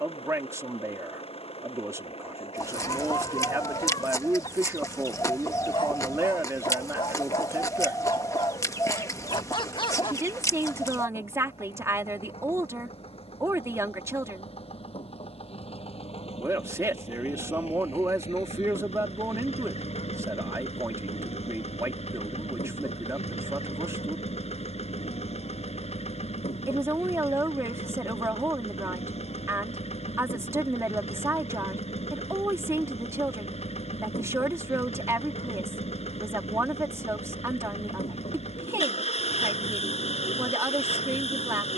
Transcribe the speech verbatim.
of Branksome Bear, a dozen cottages at most inhabited by wood fisher folk who looked upon the laird as their natural protector. He didn't seem to belong exactly to either the older or the younger children. Well, Seth, there is someone who has no fears about going into it, said I, pointing to the great white building which flickered up in front of us. It was only a low roof set over a hole in the ground, and, as it stood in the middle of the side yard, it always seemed to the children that the shortest road to every place was up one of its slopes and down the other. "Pig!" cried Katie, while the others screamed with laughter.